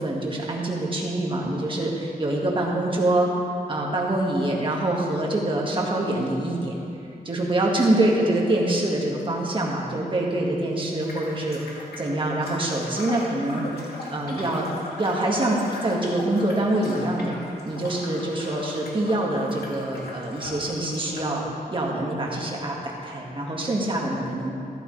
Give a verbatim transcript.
分就是安静的区域嘛，你就是有一个办公桌、呃办公椅，然后和这个稍稍远离一点，就是不要正对着这个电视的这个方向嘛，就是背对着电视或者是怎样。然后手机呢，可能呃要要还像在这个工作单位一样的，你就是就说是必要的这个呃一些信息需要要的，你把这些 app 打开，然后剩下的呢。